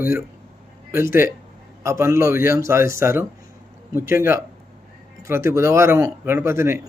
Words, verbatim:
మీరు వెళ్తే ఆ పనిలో విజయం సాధిస్తారు. ముఖ్యంగా ప్రతి బుధవారం గణపతిని